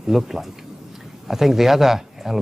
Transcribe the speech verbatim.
look like. I think the other